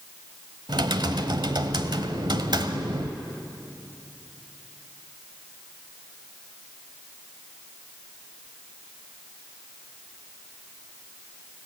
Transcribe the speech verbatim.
(no speech)